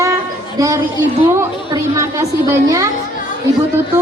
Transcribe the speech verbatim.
Dari Ibu, terima kasih banyak Ibu Tutu.